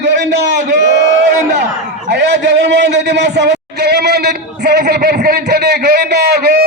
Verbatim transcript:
గోవిందా గోవిందా. అయ్యా జగన్మోహన్ రెడ్డి మా సమస్య జగన్మోహన్ రెడ్డి సమస్యలు పరిష్కరించండి. గోవిందా.